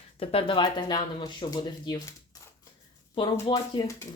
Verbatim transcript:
Тепер давайте глянемо, що буде в дів по роботі.